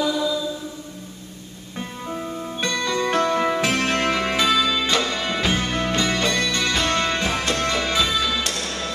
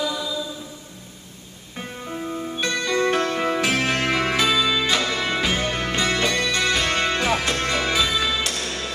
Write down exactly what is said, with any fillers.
(no speech)